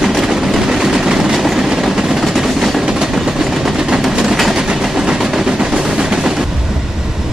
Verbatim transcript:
(no speech)